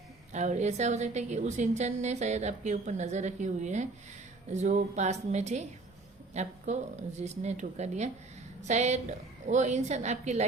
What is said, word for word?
और ऐसा हो सकता है कि उस इंसान ने शायद आपके ऊपर नज़र रखी हुई है जो पास्ट में थी, आपको जिसने धोखा दिया। शायद वो इंसान आपकी लाइफ